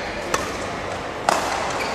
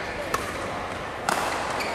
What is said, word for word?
(no speech)